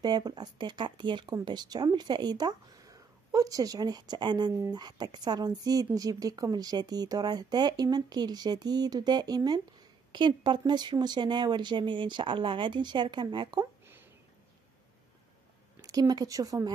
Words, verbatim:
الأحباب والأصدقاء ديالكم باش تعم الفائدة وتشجعوني حتى انا نحط اكثر ونزيد نجيب لكم الجديد. وراه دائما كاين الجديد ودائما كاين بارطماج في متناول الجميع ان شاء الله غادي نشاركها معكم كما كتشوفوا معايا.